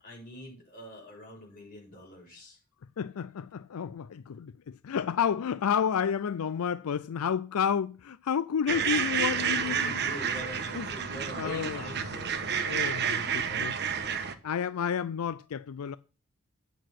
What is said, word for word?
I need uh, around a million dollars. Oh my goodness. How how I am a normal person. How cow how could I give you one million? You gotta, you gotta make it Oh, nice, bro. oh my goodness. I am I am not capable of